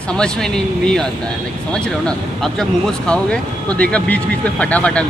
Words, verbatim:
समझ में नहीं नहीं आता है, लाइक समझ रहे हो ना। आप जब मोमोज खाओगे तो देखना बीच बीच में फटा फटा